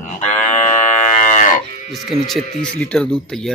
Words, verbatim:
जिसके नीचे तीस लीटर दूध तैयार